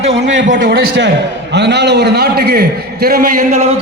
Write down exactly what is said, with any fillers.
உண்மையை போட்டு உடைச்சிட்டார். அதனால ஒரு நாட்டுக்கு திறமை எந்த அளவுக்கு